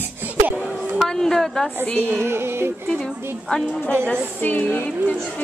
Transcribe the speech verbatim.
Yeah. Under the sea. Under the sea.